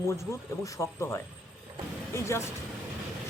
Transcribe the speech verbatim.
মজবুত এবং শক্ত হয়। এই জাস্ট